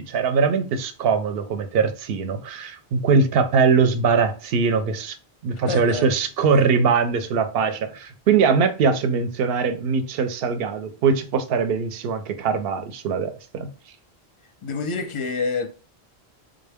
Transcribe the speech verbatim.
cioè era veramente scomodo come terzino, con quel capello sbarazzino che s- faceva le sue Eh, scorribande sulla fascia. Quindi a me piace menzionare Mitchell Salgado, poi ci può stare benissimo anche Carval sulla destra. devo dire che